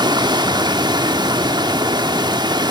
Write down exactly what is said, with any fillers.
(no speech)